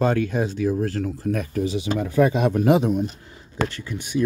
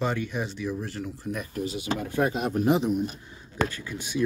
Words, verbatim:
body has the original connectors. As a matter of fact, I have another one that you can see